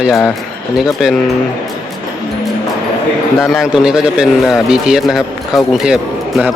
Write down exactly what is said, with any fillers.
ยาอันนี้ก็เป็นด้านล่างตรงนี้ก็จะเป็น บี ที เอส นะครับเข้ากรุงเทพนะครับ